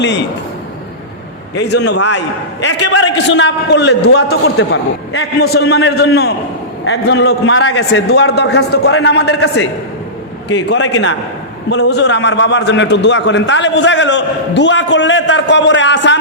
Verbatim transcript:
এই জন্য ভাই একেবারে কিছু না করলে দোয়া তো করতে পারবো। এক মুসলমানের জন্য একজন লোক মারা গেছে, দোয়ার দরখাস্ত করেন আমাদের কাছে, কি করে কিনা? বলে হুজুর আমার বাবার জন্য একটু দোয়া করেন। তাহলে বোঝা গেল দোয়া করলে তার কবরে আসান